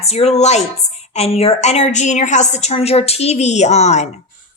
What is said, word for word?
your lights and your energy in your house that turns your T V on.